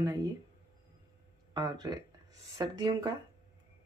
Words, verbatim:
बनाइए। और सर्दियों का